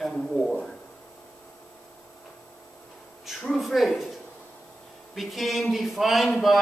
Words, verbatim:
and war. True faith became defined by